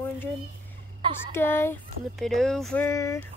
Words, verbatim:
This guy, flip it over.